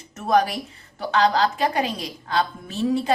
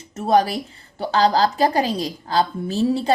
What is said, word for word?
To आ गई। तो अब आप क्या करेंगे, आप मीन निकाल